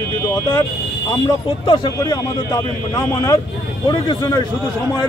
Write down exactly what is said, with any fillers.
অতএব আমরা প্রত্যাশা করি আমাদের দাবি না মানার কোনো কিছু নেই, শুধু সময়ের